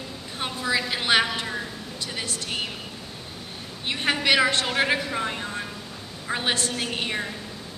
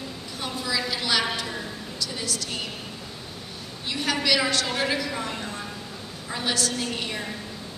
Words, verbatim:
comfort, and laughter to this team. You have been our shoulder to cry on, our listening ear,